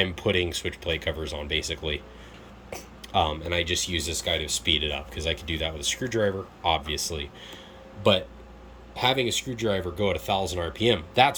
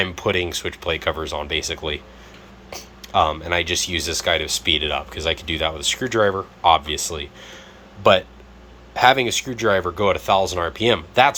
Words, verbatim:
I'm putting switchblade covers on, basically. Um, and I just use this guy to speed it up, because I could do that with a screwdriver, obviously. But having a screwdriver go at one thousand R P M, that's